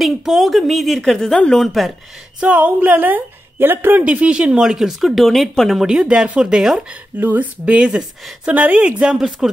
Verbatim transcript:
போக மீதி இருக்கிறது தான் லோன் பேர். ஸோ அவங்களால எலக்ட்ரான் டிஃபிஷியன்ட் மாலிக்யூல்ஸ்க்கு டொனேட் பண்ண முடியும். Therefore they are Lewis bases. So நிறைய எக்ஸாம்பிள்ஸ்